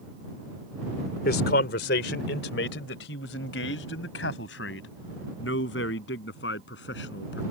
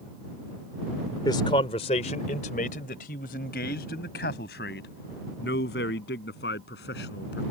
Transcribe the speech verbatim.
His conversation intimated that he was engaged in the cattle trade, no very dignified professional